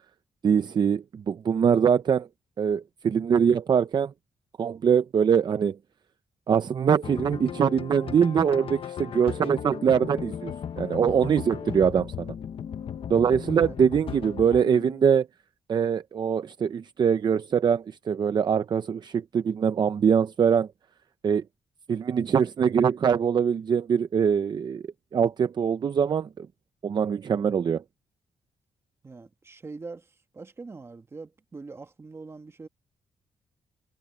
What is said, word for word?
D C bu- bunlar zaten e, filmleri yaparken komple böyle hani aslında filmin içeriğinden değil de oradaki işte görsel efektlerden izliyorsun. Yani o- onu izlettiriyor adam sana. Dolayısıyla dediğin gibi böyle evinde e, o işte üç D gösteren işte böyle arkası ışıklı bilmem ambiyans veren e, filmin içerisine girip kaybolabileceğin bir e, altyapı olduğu zaman onlar mükemmel oluyor. Yani şeyler başka ne vardı ya? Böyle aklımda olan bir şey.